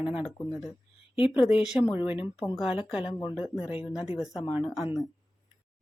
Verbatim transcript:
നടക്കുന്നത്. ഈ പ്രദേശം മുഴുവനും പൊങ്കാലക്കലം കൊണ്ട് നിറയുന്ന ദിവസമാണ് അന്ന്.